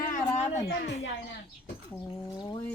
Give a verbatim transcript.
หน้าร้านต้นใหญ่ๆนะโอ้ย